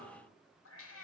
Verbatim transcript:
(no speech)